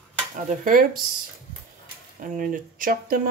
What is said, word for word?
other herbs. I'm going to chop them up.